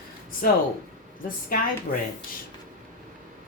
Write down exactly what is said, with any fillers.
So, the Sky Bridge